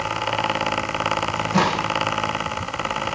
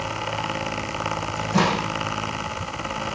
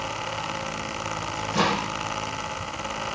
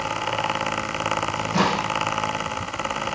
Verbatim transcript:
(no speech)